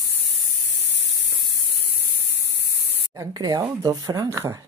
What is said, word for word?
Han creado dos franjas.